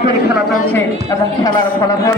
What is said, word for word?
খেলা চলছে এবং খেলার ফলাফল